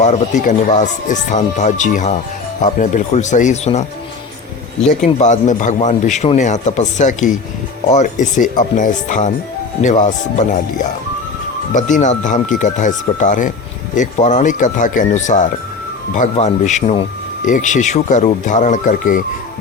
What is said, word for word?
पार्वती का निवास स्थान था। जी हाँ, आपने बिल्कुल सही सुना। लेकिन बाद में भगवान विष्णु ने यहाँ तपस्या की और इसे अपना स्थान निवास बना लिया। बद्रीनाथ धाम की कथा इस प्रकार है। एक पौराणिक कथा के अनुसार भगवान विष्णु एक शिशु का रूप धारण करके